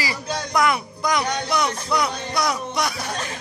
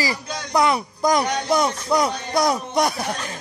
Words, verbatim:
Bang, bang, bang, bang, bang, bang.